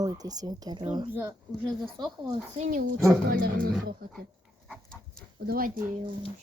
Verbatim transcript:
Тут за, вже засохло, синій лучше колір не трохати. Давайте